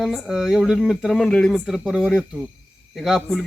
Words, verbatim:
एवढी मित्रमंडळी मित्र परिवार येतो एक आपुलकी